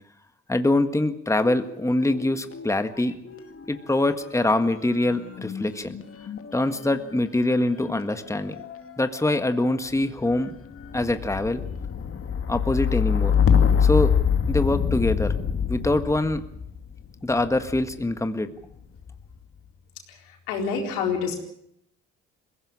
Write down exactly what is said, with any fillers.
I don't think travel only gives clarity, it provides a raw material reflection, turns that material into understanding. That's why I don't see home as a travel opposite anymore. So they work together. Without one, the other feels incomplete. I like how you describe